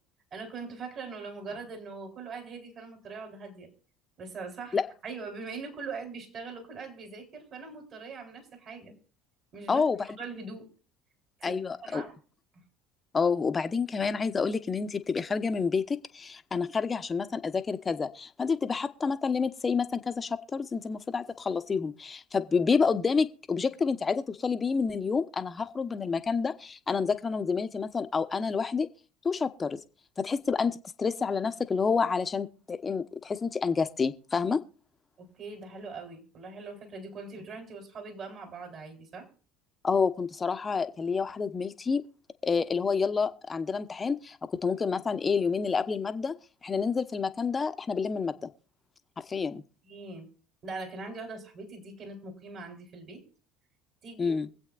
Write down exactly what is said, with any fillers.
انا كنت فاكره انه لمجرد انه كله قاعد هادي فانا مضطريه اقعد هاديه. بس صح، لا. ايوه، بما ان كله قاعد بيشتغل وكله قاعد بيذاكر فانا مضطريه اعمل نفس الحاجه، مش اه بس وبعد موضوع الهدوء. تصدق ايوه صح. اه وبعدين كمان عايزه اقول لك ان انت بتبقي خارجه من بيتك. انا خارجه عشان مثلا اذاكر كذا، فانت بتبقي حاطه مثلا ليميت سي مثلا كذا شابترز انت المفروض عايزه تخلصيهم. فبيبقى قدامك اوبجيكتيف انت عايزه توصلي بيه من اليوم. انا هخرج من المكان ده، انا مذاكره انا وزميلتي مثلا او انا لوحدي تو شابترز. فتحسي بقى انت بتسترسي على نفسك اللي هو علشان ت- إن- تحسي انت انجزتي، فاهمه؟ اوكي، ده حلو قوي والله، حلوه الفكره دي. كنتي بتروحي انتي واصحابك بقى مع بعض عادي صح؟ اه كنت صراحة كان ليا واحدة زميلتي، آه، اللي هو يلا عندنا امتحان، او كنت ممكن مثلا ايه اليومين اللي قبل المادة احنا ننزل في المكان ده احنا بنلم المادة حرفيا. ايه، لا انا كان عندي واحده صاحبتي دي كانت مقيمه عندي في البيت، تيجي امم